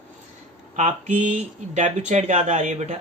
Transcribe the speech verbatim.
आपकी debit side ज़्यादा आ रही है बेटा,